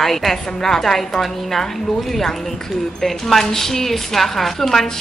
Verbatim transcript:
แต่สำหรับใจตอนนี้นะรู้อยู่อย่างหนึ่งคือเป็นมันชีสนะคะคือมัน